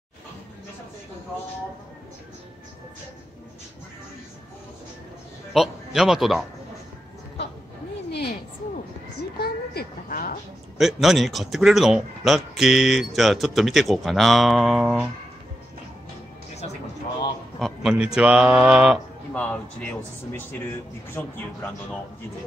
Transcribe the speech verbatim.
あ、ヤマトだ。あ、ねえねえ、そう、ジーパン見てたら？え、何？買ってくれるの？ラッキー。じゃあちょっと見ていこうかな。あ、こんにちは。今うちでおすすめしてるビッグジョンっていうブランドのジーンズ